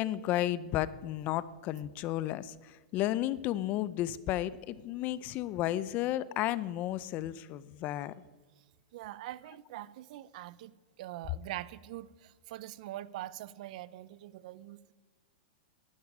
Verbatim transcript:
Can guide but not control us. Learning to move despite it makes you wiser and more self aware. Yeah, I've been practicing atti- uh, gratitude for the small parts of my identity that I used